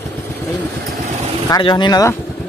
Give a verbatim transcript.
ಕಾಡು ಜೋಹನಿ ಏನದ